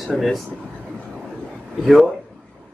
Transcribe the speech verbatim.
Is your